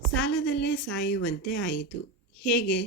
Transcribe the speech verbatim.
ಸಾಲದಲ್ಲೇ ಸಾಯುವಂತೆ ಆಯಿತು. ಹೇಗೆ?